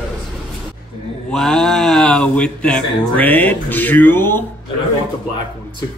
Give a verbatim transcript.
Wow, with that red jewel. And I bought the black one too.